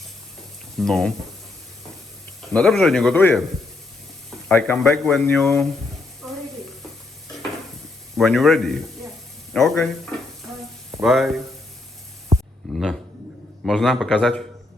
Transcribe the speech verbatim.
No. No dobrze, nie gotuję. I come back when you... Already. When you're ready. Yeah. Okay. Bye. Bye. No. Można pokazać?